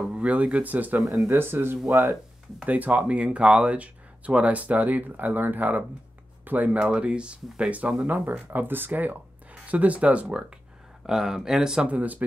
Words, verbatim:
A really good system, and this is what they taught me in college. It's what I studied. I learned how to play melodies based on the number of the scale. So this does work, um, and it's something that's been